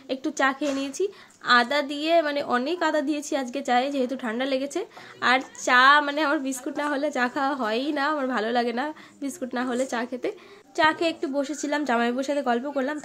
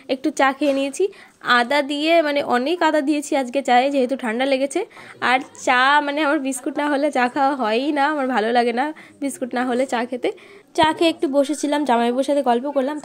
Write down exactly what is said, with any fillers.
একটু চা খেয়ে নিয়েছি আদা দিয়ে, মানে অনেক আদা দিয়েছি আজকে চায়ে যেহেতু ঠান্ডা লেগেছে। আর চা মানে আমার বিস্কুট না হলে চা খাওয়া হয়ই না, আমার ভালো লাগে না বিস্কুট না হলে চা খেতে। চা খেয়ে একটু বসেছিলাম, জামাইবাবুর সাথে গল্প করলাম।